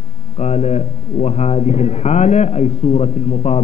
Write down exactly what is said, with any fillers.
قال وهذه الحالة أي صورة المطابقة